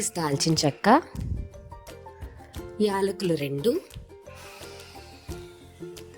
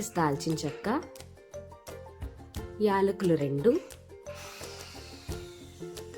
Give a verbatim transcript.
దాల్చిన చెక్క, యాలకులు రెండు,